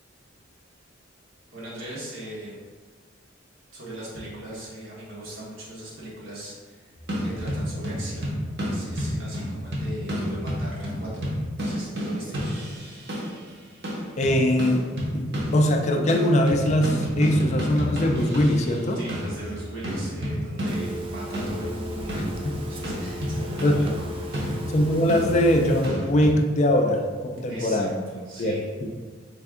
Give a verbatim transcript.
Bueno, Andrés, eh, sobre las películas, eh, a mí me gustan mucho esas películas que tratan sobre acción, así, así como el de Duro de Matar cuatro. No sé si te lo viste. Eh, o sea, creo que alguna vez las he visto, esas son las de Bruce Willis, ¿cierto? Sí, las de Bruce Willis, eh, donde mata a todo el mundo. Son como las de John Wick de ahora, Sí, contemporáneo. sí. Bien.